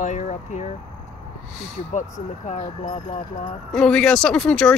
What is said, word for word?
Fire up here. Keep your butts in the car, blah, blah, blah. Well, we got something from George.